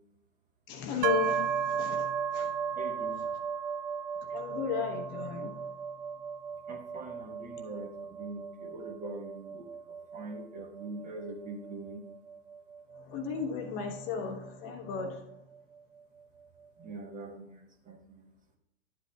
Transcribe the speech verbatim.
Hello, How you doing? I'm good. How are you doing? I'm fine. I'm doing alright. I'm doing okay. What about you? Hope you're fine. Hope you're good. How's your day going? I'm doing great myself. Thank God. Yeah, that's nice. That's nice.